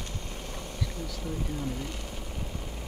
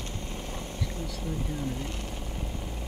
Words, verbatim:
Just going to slow it down a bit.